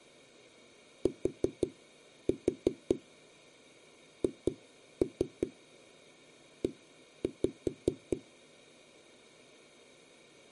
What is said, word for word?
(no speech)